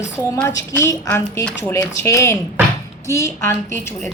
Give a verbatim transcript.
So much কি আনতে চলেছেন, কি আনতে চলেছেন।